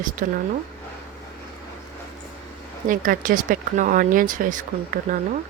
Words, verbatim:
చేస్తున్నాను. నేను కట్ చేసి పెట్టుకున్న ఆనియన్స్ వేసుకుంటున్నాను.